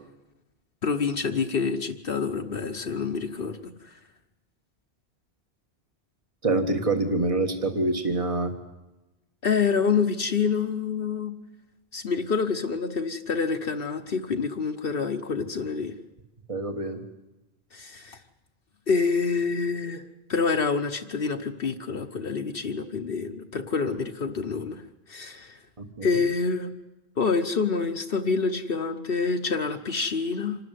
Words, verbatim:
provincia di che città dovrebbe essere, non mi ricordo. Cioè, non ti ricordi più o meno la città più vicina? Eh, eravamo vicino. Sì, mi ricordo che siamo andati a visitare Recanati, quindi comunque era in quelle zone lì. Eh, va bene. E- Però era una cittadina più piccola, quella lì vicino, quindi per quello non mi ricordo il nome. Ok. E poi, insomma, in sta villa gigante c'era la piscina.